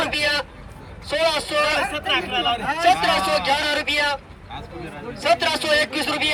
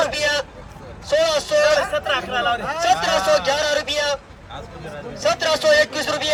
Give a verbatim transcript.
रुपया, सोळा सो सतरा सो ग्यारह रुपया, सत्रह सौ इक्कीस रुपया।